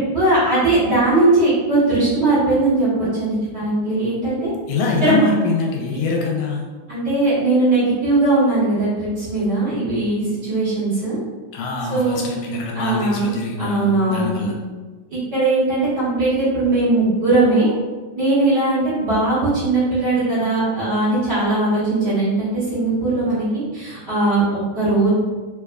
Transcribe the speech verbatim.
ఎక్కువ అదే దాని నుంచి ఎక్కువ దృష్టి మారిపోయిందని చెప్పొచ్చండి దానికి. ఏంటంటే ఎలా ఎలా ఇక్కడ మారిపోయిందంటే ఏ రకంగా? అంటే నేను నెగెటివ్‌గా ఉన్నాను గదా! ట్రిప్స్ మీద ఇవి సిట్యుయేషన్స్. ఆ! సో ఫస్ట్ టైమ్ మీరక్కడ ఆ! మాల్దీవ్స్‌లో జరిగిన దాని అవునవును. వల్ల. ఇక్కడేంటంటే కంప్లీట్‌గా ఇప్పుడు మేము ముగ్గురమే. నేనెలా అంటే బాబు చిన్న పిల్లాడు కదా! ఆహ్, అని చాలా ఆలోచించాను. ఏంటంటే సింగపూర్‌లో మనకి ఆహ్, ఒక్క రోజు